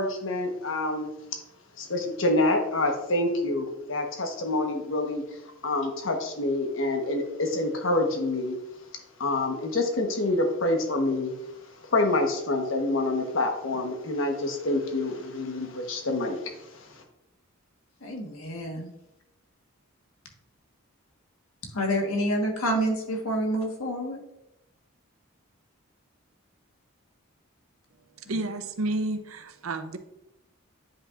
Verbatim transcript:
encouragement, um, especially Jeanette, uh, thank you. That testimony really um, touched me, and, and it's encouraging me. Um, and just continue to pray for me. Pray my strength, everyone on the platform. And I just thank you and relinquish the mic. Amen. Are there any other comments before we move forward? Yes, me. Um,